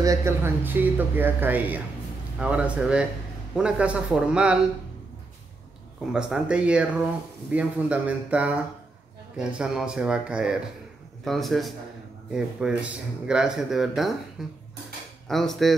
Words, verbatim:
Se ve aquel ranchito que ya caía. Ahora se ve una casa formal con bastante hierro, bien fundamentada, que esa no se va a caer. Entonces, eh, pues gracias de verdad a ustedes.